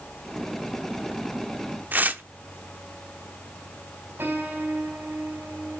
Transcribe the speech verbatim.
(no speech)